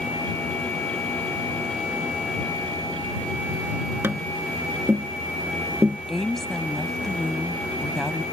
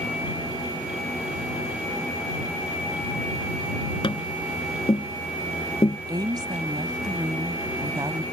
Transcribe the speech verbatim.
Ames then left the room without an